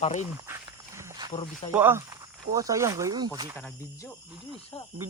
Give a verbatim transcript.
pa rin. Puro Bisaya. Kuha, kuha sayang kayo eh. Pagi ka nag-video, video isa.